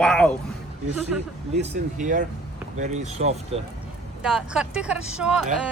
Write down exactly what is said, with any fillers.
Wow! You see, listen here, very soft. Да, ти хорошо